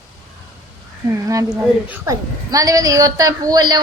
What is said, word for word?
മതി മതി മതി മതി ഒത്ത പൂവെല്ലാം